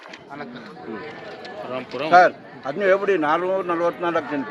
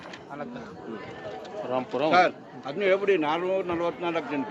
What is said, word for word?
Rampur sir ಹದಿನೇಳು ಎಪ್ಪಡಿ ನಾಲ್ನೂರ ನಲ್ವತ್ನಾಲ್ಕು